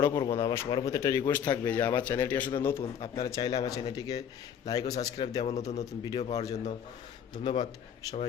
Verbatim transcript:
বড় করবো না। আমার সবার প্রতি একটা রিকোয়েস্ট থাকবে যে আমার চ্যানেলটি আসলে নতুন, আপনারা চাইলে আমার চ্যানেলটিকে লাইক ও সাবস্ক্রাইব দিয়ে আমার নতুন নতুন ভিডিও পাওয়ার জন্য। ধন্যবাদ সবাই।